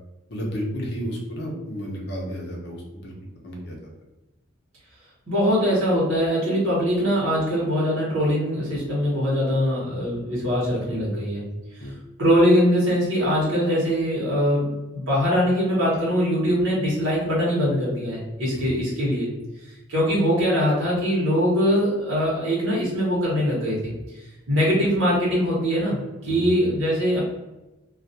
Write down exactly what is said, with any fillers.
मतलब बिल्कुल ही उसको ना म निकाल दिया जाता है, उसको बिल्कुल ख़त्म किया जाता है? बहुत ऐसा होता है एक्चुअली पब्लिक ना आजकल बहुत ज़्यादा ट्रोलिंग सिस्टम में बहुत ज़्यादा अ, विश्वास रखने लग गई है। हुँ, ट्रोलिंग इन द सेंस कि आजकल जैसे अ, बाहर आने की मैं बात करूँ यूट्यूब ने डिसलाइक बटन ही बंद कर दिया है इसके हुँ, इसके लिए। क्योंकि वो क्या रहा था कि लोग अ, एक ना इसमें वो करने लग गए थे। नेगेटिव मार्केटिंग होती है ना हुँ, कि जैसे